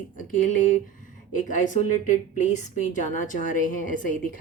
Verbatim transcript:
अकेले एक isolated place में जाना चाह रहे हैं, ऐसा ही दिखाई